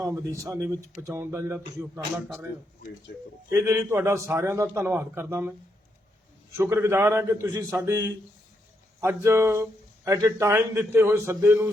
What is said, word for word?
ਵਿਦੇਸ਼ਾਂ ਦੇ ਵਿੱਚ ਪਹੁੰਚਾਉਣ ਦਾ ਜਿਹੜਾ ਤੁਸੀਂ ਉਪਰਾਲਾ ਕਰ ਰਹੇ ਹੋ, ਇਹਦੇ ਲਈ ਤੁਹਾਡਾ ਸਾਰਿਆਂ ਦਾ ਧੰਨਵਾਦ ਕਰਦਾ। ਮੈਂ ਸ਼ੁਕਰਗੁਜ਼ਾਰ ਹਾਂ ਕਿ ਤੁਸੀਂ ਸਾਡੀ ਅੱਜ ਐਟ ਏ ਟਾਈਮ ਦਿੱਤੇ ਹੋਏ ਸੱਦੇ ਨੂੰ